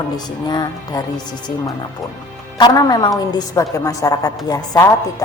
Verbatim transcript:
kondisinya dari sisi manapun. Karena memang Windy sebagai masyarakat biasa tidak